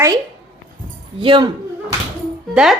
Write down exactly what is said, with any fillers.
I yum. That